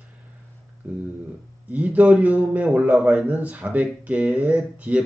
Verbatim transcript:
그 이더리움에 올라가 있는 사백 개의 디에프